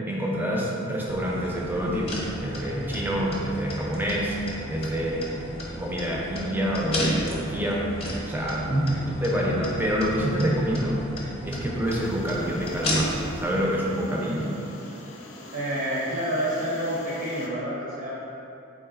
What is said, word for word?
Encontrarás restaurantes de todo tipo, desde chino, desde japonés, desde comida india o de Turquía, o sea, de variedad. Pero lo que sí te recomiendo es que pruebes el bocadillo de calamar. ¿Sabes lo que es un bocadillo? Eh, claro, es algo pequeño, ¿verdad? O sea,